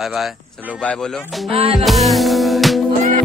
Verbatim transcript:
Bye bye, चलो bye बोलो, bye bye.